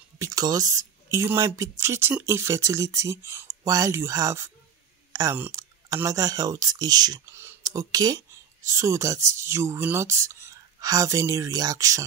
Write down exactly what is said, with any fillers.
because you might be treating infertility while you have um another health issue, okay, so that you will not have any reaction.